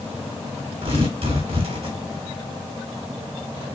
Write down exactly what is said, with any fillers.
(no speech)